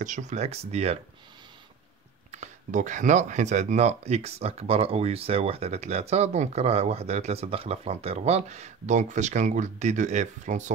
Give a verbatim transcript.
كتشوف العكس ديالو. دونك حنا حيت عندنا اكس اكبر او يساوي واحد على ثلاثة، دونك راه واحد على ثلاثة داخله في الانترفال. دونك فاش كنقول دي دو اف